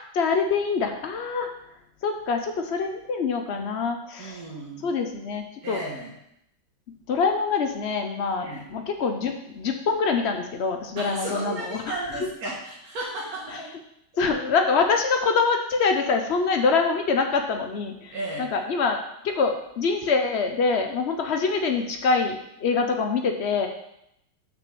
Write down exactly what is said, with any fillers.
じゃああれでいいんだ。ああ、そっか、ちょっとそれ見てみようかな。うん、そうですね、ちょっと、えー、ドラえもんがですね、まあ、えー、まあ、結構 10, じゅっぽんくらい見たんですけど、私ドラえもんいろんなのを。そう、なんか私の子供時代でさえそんなにドラえもん見てなかったのに、えー、なんか今結構人生でもう本当初めてに近い映画とかも見てて、